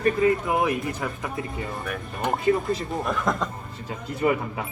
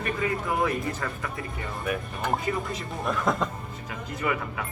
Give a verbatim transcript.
크리에이터 얘기 잘 부탁드릴게요. 네. 어, 키도 크시고 진짜 비주얼 담당.